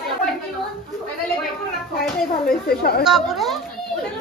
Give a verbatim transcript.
ভালো হয়েছে